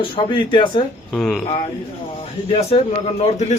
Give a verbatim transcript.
সবই ইতে আছে আর ইতে আছে নর্থ দিল্লি